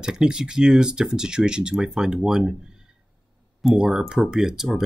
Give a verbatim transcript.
techniques you could use, different situations you might find one more appropriate or